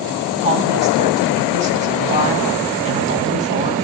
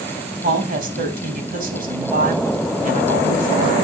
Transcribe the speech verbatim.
Paul has thirteen pieces of firearm and a twenty-four.